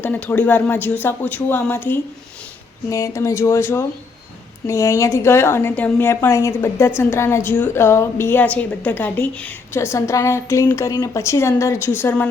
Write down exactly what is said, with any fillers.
તને થોડી વારમાં જ્યુસ આપું છું આમાંથી ને તમે જુઓ છો ને અહીંયાથી ગયો અને તે મેં પણ અહીંયાથી બધા જ સંતરાના જ્યુ બિયા છે એ બધા કાઢી સંતરાને ક્લીન કરીને પછી જ અંદર જ્યુસરમાં